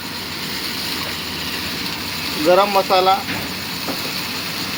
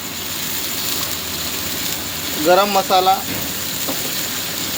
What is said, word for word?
गरम मसाला,